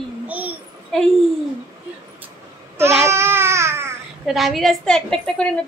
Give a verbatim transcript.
এই তো তো রাবির আসতে একটা একটা করে